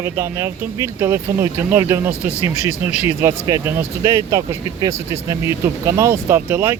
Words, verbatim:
Даний автомобіль, телефонуйте нуль дев'яносто сім шістсот шість двадцять п'ять дев'яносто дев'ять, також підписуйтесь на мій ютуб канал, ставте лайк.